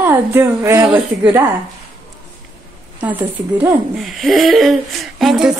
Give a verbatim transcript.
Eu vou segurar? Não, tô segurando. Não tô